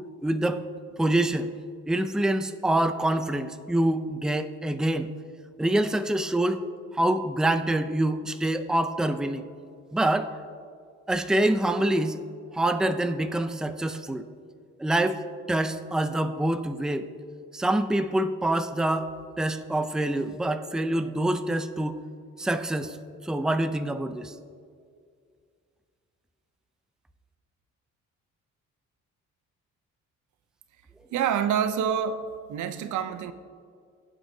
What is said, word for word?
with the position, influence, or confidence you get again. Real success shows how granted you stay after winning. But uh, staying humble is harder than become successful. Life tests us the both way. Some people pass the test of failure, but failure those tests to success. So, what do you think about this? Yeah, and also next common thing